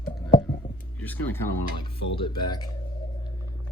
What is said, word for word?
You're just gonna kind of want to like fold it back